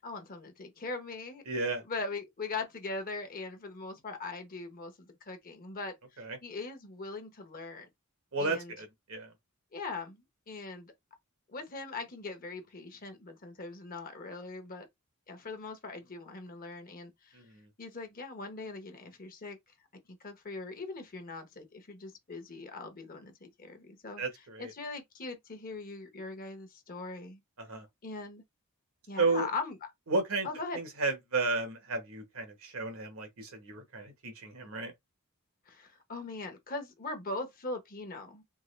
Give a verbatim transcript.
I want someone to take care of me. Yeah. But we we got together, and for the most part, I do most of the cooking, but Okay. he is willing to learn. Well, that's And good. Yeah. yeah, and with him, I can get very patient, but sometimes not really. But yeah, for the most part, I do want him to learn. And Mhm. he's like, yeah, one day, like, you know, if you're sick, I can cook for you. Or even if you're not sick, if you're just busy, I'll be the one to take care of you. So That's it's great. really cute to hear you your guys' story. Uh-huh. And yeah, So, I'm what oh, kinds of go ahead. things have, um, have you kind of shown him? Like you said you were kinda teaching him, right? Oh man, because we're both Filipino.